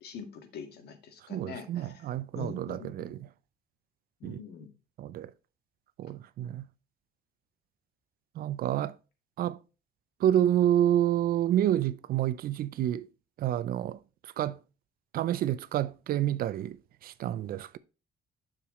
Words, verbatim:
シンプルでいいんじゃないですかね。そうですね。iCloud だけでいいので、そうですね。なんか、Apple Music も一時期、あの、使っ、試しで使ってみたりしたんですけど、